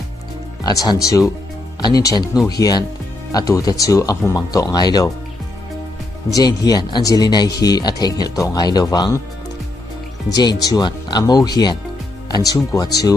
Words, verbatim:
a chan chu anin then nu hian atu te chu amumang to ngai lo Jane hian Angelina hi a thei hil to ngai lo wang Jane chuan amo hian an chung kwa chu